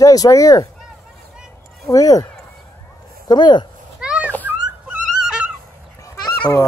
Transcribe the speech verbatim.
Jace, right here. Over here. Come here.